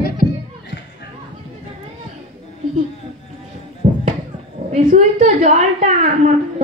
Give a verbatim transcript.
বিশুই তো জলটা